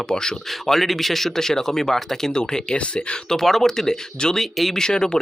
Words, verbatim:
পর্ষদ। অলরেডি বিশেষ সূত্রে সেরকমই বার্তা কিন্তু উঠে এসছে। তো পরবর্তীতে যদি এই বিষয়ের উপরে